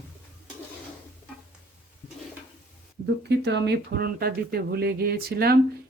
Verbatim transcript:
দুঃখিত, আমি ফোড়নটা দিতে ভুলে গিয়েছিলাম।